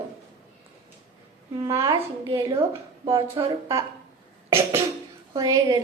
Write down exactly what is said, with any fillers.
মাস গেল, বছর হয়ে গেল।